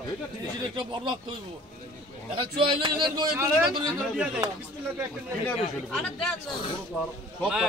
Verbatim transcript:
একটা বড় রাখতে হইব এখন চুয়াইলে যেন কই বিসমিল্লাহ